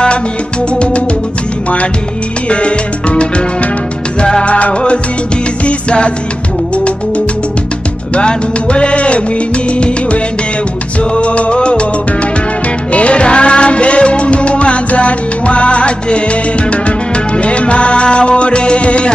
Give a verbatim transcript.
mikuti mwalie zaho zinjizi sazifubu vanuwe mwini wende utso erambe unuanzani waje emaore